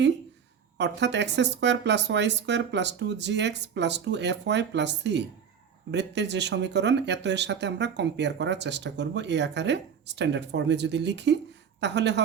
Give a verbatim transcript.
অর্থাৎ x square plus Y square plus two জি x plus two F Y plus C বৃত্তের যে সমীকরণ এত এর সাথে আমরা কম্পেয়ার করার চেষ্টা করব এই আকারে স্ট্যান্ডার্ড ফর্মে যদি লিখি তাহলে